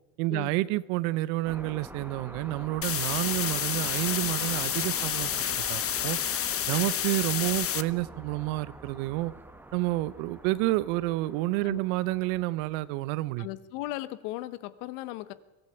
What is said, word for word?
இந்த ம். ஐடி போன்ற நிறுவனங்கள்ல சேர்ந்தவங்க நம்மளோட நான்கு மடங்கு, ஐந்து மடங்கு அதிக சம்பளம் குடுக்கிறதாகவும், நமக்கு ரொம்பவும் குறைந்த சம்பளமா இருக்கிறதையும், நம்ம ஒரு வெகு ஒரு ஒன்று, இரண்டு மாதங்களே நம்மளால அத உணர அந்த முடியும். சூழலுக்கு போனதுக்கு அப்புறம் தான் நமக்கு